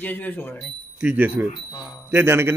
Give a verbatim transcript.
ਤੀਜੇ ਸੂਏ ਸੂਣਾ ਨੇ ਤੀਜੇ ਸੂਏ ਤੇ ਦਿਨ